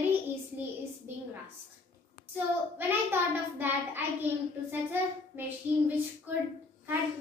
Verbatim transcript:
very easily is being rust. So when I thought of that, I came to such a machine which could cut